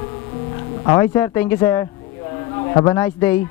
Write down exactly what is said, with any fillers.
Okay sir, thank you sir. Have a nice day.